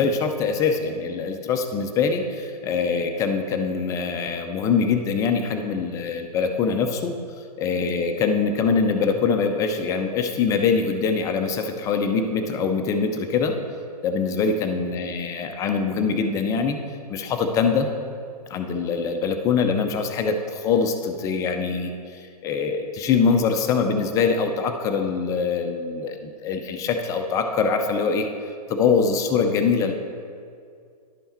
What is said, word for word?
شرط أساسي، يعني الTruss بالنسبة لي آآ كان كان مهم جدًا يعني حجم ال البلكونة نفسه، آآ كان كمان إن البلكونة ما يبقاش يعني ما يبقاش في مباني قدّامي على مسافة حوالي مِيّة متر أو مِيّتين متر كده، ده بالنسبة لي كان عامل مهم جدًا يعني، مش حاطط تندة عند ال ال البلكونة، لأن أنا مش عاوز حاجة ت خالص ت ت يعني آآ تشيل منظر السما بالنسبة لي أو تعكّر ال ال ال الشكل أو تعكّر عارفة اللي هو إيه، تبوّظ الصورة الجميلة